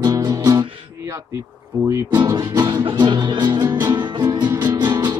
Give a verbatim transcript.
ja tippui pois.